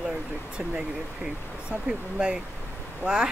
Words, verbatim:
allergic to negative people. Some people may, well, I